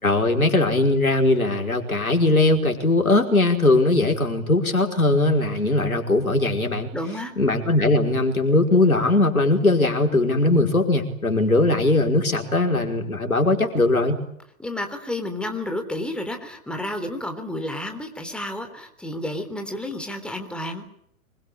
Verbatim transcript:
Rồi mấy cái loại rau như là rau cải, dưa leo, cà chua, ớt nha, thường nó dễ còn thuốc sót hơn á là những loại rau củ vỏ dày nha bạn. Đúng á. Bạn có thể là ngâm trong nước muối loãng hoặc là nước vo gạo từ năm đến mười phút nha, rồi mình rửa lại với lại nước sạch á là loại bỏ hóa chất được rồi. Nhưng mà có khi mình ngâm rửa kỹ rồi đó, mà rau vẫn còn cái mùi lạ, không biết tại sao á, thì vậy nên xử lý làm sao cho an toàn?